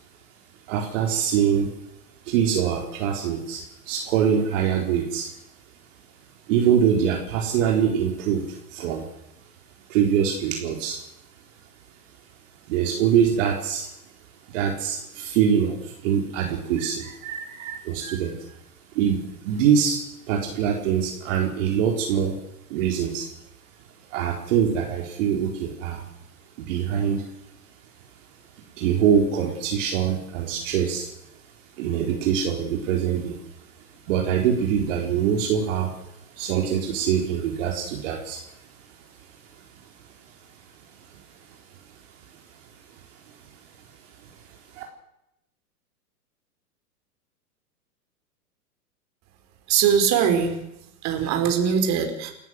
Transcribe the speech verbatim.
after seeing his or her classmates scoring higher grades, even though they are personally improved from previous results. There's always that that feeling of inadequacy in students. If these particular things and a lot more reasons are things that I feel okay are behind the whole competition and stress in education in the present day. But I do believe that you also have something to say in regards to that. So sorry, um, I was muted.